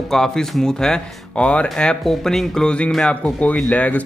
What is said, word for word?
काफ़ी स्मूथ है और ऐप ओपनिंग क्लोजिंग में आपको कोई लैग